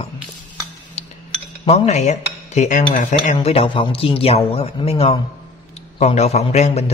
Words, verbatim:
Món này á thì ăn là phải ăn với đậu phộng chiên dầu các bạn nó mới ngon, còn đậu phộng rang bình thường